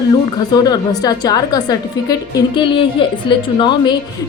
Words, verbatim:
लूट, घसोट और भ्रष्टाचार का सर्टिफिकेट इनके लिए ही है, इसलिए चुनाव में